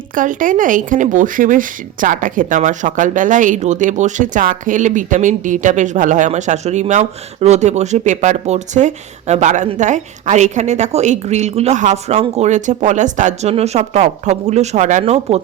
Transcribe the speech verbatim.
শীতকালটায় না এইখানে বসে বেশ চাটা খেতাম, আর সকালবেলা এই রোদে বসে চা খেলে ভিটামিন ডিটা বেশ ভালো হয়। আমার শাশুড়ি মাও রোদে বসে পেপার পড়ছে বারান্দায়। আর এখানে দেখো এই গ্রিলগুলো হাফ রং করেছে পলাশ, তার জন্য সব টপ টপগুলো সরানো,